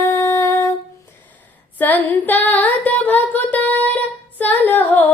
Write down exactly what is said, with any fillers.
संतात भकुतार सलहो